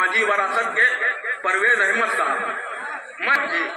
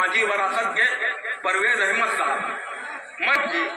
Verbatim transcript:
माजी वरासत के परवेज अहमद साहब